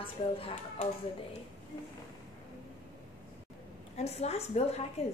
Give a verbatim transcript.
Last build hack of the day. And this last build hack is